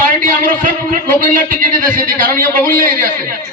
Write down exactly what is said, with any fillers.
party हमरा सब लोकला टिकट देसी थी कारण ये बहुल्य एरिया से